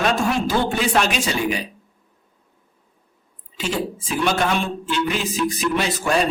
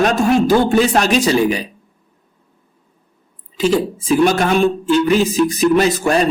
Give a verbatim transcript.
तो हम दो प्लेस आगे चले गए, ठीक है। सिग्मा का हम एवरी सिग्मा स्क्वायर